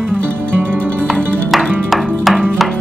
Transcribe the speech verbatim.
(no speech)